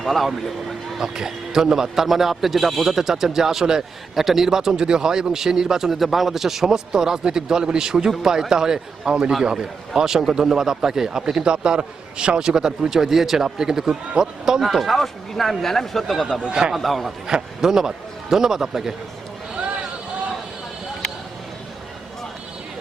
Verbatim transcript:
ভালো আওয়ামী লীগ হবে। ওকে, ধন্যবাদ। তার মানে আপনি যেটা বোঝাতে চাচ্ছেন যে আসলে একটা নির্বাচন যদি হয় এবং সেই নির্বাচন যদি বাংলাদেশের সমস্ত রাজনৈতিক দলগুলি সুযোগ পায় তাহলে আওয়ামী লীগে হবে। অসংখ্য ধন্যবাদ আপনাকে। আপনি কিন্তু আপনার সাহসিকতার পরিচয় দিয়েছেন। আপনি কিন্তু খুব অত্যন্ত সত্য কথা বলছেন। হ্যাঁ, ধন্যবাদ ধন্যবাদ আপনাকে।